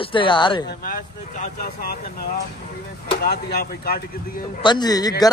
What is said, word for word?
यार चाचा साथ सदा दिया काट के दिए पंजी